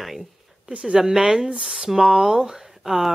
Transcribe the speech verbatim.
This is a men's small uh,